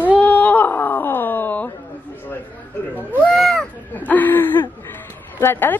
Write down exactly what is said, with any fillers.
Whoa! Let other